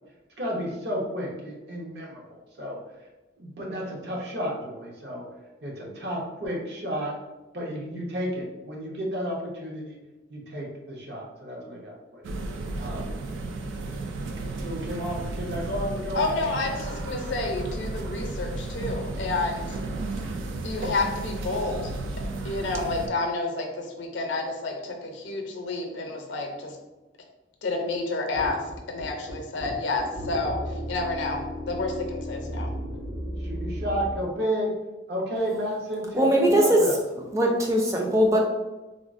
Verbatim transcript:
It's got to be so quick and, and memorable. So, but that's a tough shot, Julie. So it's a tough, quick shot, but you you take it when you get that opportunity. You take the shot. So that's what I got for you. Um, Julie came off, came back on. We're going. Oh no, I was just gonna say do the research too, and you have to be bold. You know, like Domino's, like this weekend, I just like took a huge leap and was like just did a major ask, and they actually said yes. So you never know. The worst they can say is no. Shoot your shot, go big. Okay, Madison. Well, maybe this is like too simple, but